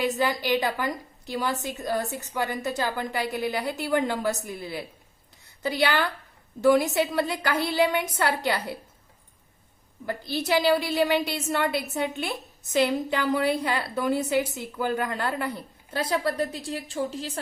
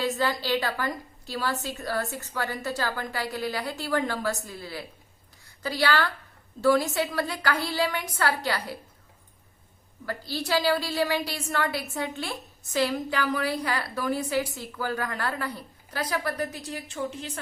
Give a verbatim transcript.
लेस than eight आपण किंवा six six पर्यंतचे आपण काय केलेले आहेत इव्हन नंबर्स लिहिलेले आहेत. तर या दोन्ही सेटमधले काही इलेमेंट सारखे आहेत, but each and every element is not exactly same, त्यामुळे ह्या दोन्ही सेट्स इक्वल राहणार नाही. तर अशा पद्धतीची एक छोटीशी